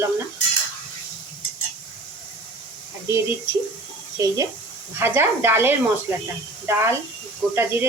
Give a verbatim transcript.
দিলাম না, আর দিয়ে দিচ্ছি সেই যে ভাজা ডালের মশলাটা, ডাল, গোটা জিরে,